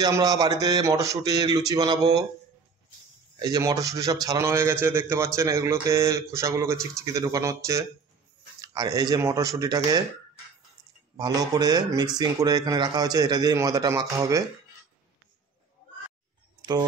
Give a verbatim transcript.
আমরা বাড়িতে মটরশুঁটির লুচি বানাবো। এই যে মটরশুঁটি সব ছাড়ানো হয়ে গেছে, দেখতে পাচ্ছেন। এগুলোকে খোসাগুলোকে চিকচিকিতে ঢোকানো হচ্ছে। আর এই যে মটরশুঁটিটাকে ভালো করে মিক্সিং করে এখানে রাখা হয়েছে, এটা দিয়ে ময়দাটা মাখা হবে। তো